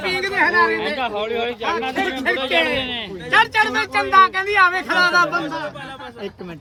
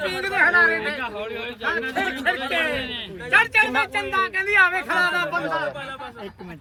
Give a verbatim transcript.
ਪੀਂਗ ਦੇ ਹਲਾਰੇ ਤੇ ਹੌਲੀ ਹੌਲੀ ਚੱਲਣਾ ਚੜ ਚੜ ਮੈਂ ਚੰਦਾ ਕਹਿੰਦੀ ਆਵੇ ਖੜਾ ਦਾ ਬੰਦਾ। ਇੱਕ ਮਿੰਟ